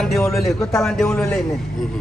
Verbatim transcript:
déwolole ko talent déwolole ne